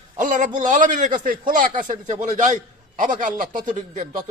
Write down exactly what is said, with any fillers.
আল্লাহ রাব্বুল আলামিনের কাছে খোলা আকাশের নিচে বলে যাই, আমাকে আল্লাহ ততটুকু দেন।